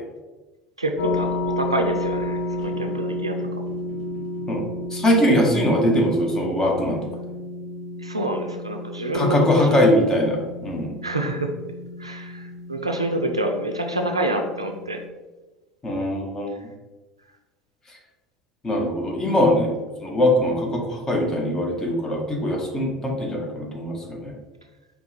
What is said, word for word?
結構お高いですよね、そのキャンプのギアとか。うん。最近安いのが出てますよ、そのワークマンとかで。そうなんですか、なんか自分価格破壊みたいな。うん。昔見たときはめちゃくちゃ高いなって思って。うーん。なるほど。今はね、そのワークマン価格破壊みたいに言われてるから、結構安くなってんじゃないかなと思いますけどね。